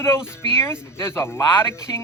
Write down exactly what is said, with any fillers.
those spears, there's a lot of kings